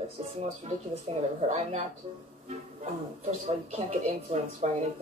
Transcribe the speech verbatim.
It's just the most ridiculous thing I've ever heard. I'm not, um, first of all, you can't get influenced by anything.